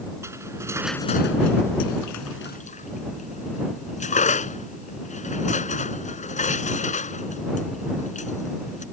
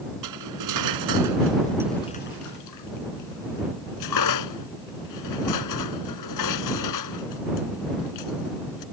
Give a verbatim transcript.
(no speech)